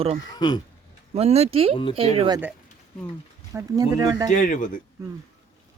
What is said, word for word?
മുന്നൂറ്റി എഴുപത് മുന്നൂറ്റി എഴുപത്